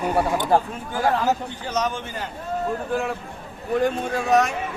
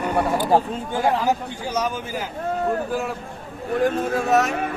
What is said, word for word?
কথা কথা ফোন করে আমার কিছু লাভ হবে না।